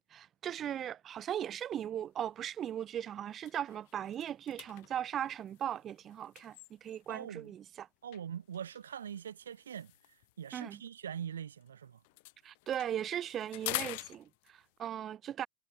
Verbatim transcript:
就是好像也是迷雾哦，不是迷雾剧场，好像是叫什么白夜剧场，叫《沙尘暴》，也挺好看，你可以关注一下。哦，哦我我是看了一些切片，也是偏悬疑类型的，嗯、是吗？对，也是悬疑类型，嗯、呃，就感。